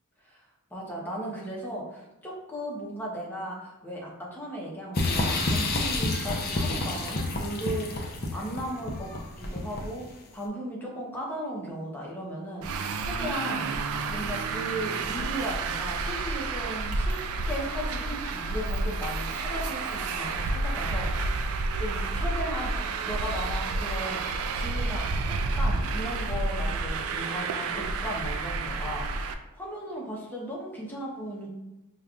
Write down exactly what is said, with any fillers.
맞아. 나는 그래서 조금 뭔가 내가 왜 아까 처음에 얘기한 것처럼 반품비까지 하고 나면은 돈도 안 남을 것 같기도 하고 반품이 조금 까다로운 경우다 이러면은 최대한 뭔가 그 리뷰라든가 후기를 좀 쉽게 해주는 이게 방법 많이 찾아볼 수 있으면 찾아가서 좀 최대한 너가 말한 그런 질문이나 색감 이런 거라도 이거나 물감 뭐 이런 거가 화면으로 봤을 때 너무 괜찮아 보이는